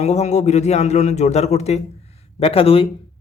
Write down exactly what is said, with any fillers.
বঙ্গভঙ্গ বিরোধী আন্দোলন জোরদার করতে। ব্যাখ্যা দুই,